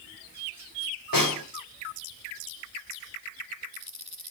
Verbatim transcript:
(no speech)